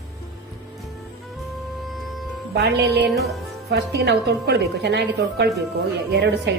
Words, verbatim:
ಬಾಣಲೆಯನ್ನು first ಗೆ ನಾವು ತೊಡ್ಕೊಳ್ಬೇಕು, ಚೆನ್ನಾಗಿ ತೊಡ್ಕೊಳ್ಬೇಕು ಎರಡು ಸೈಡ್.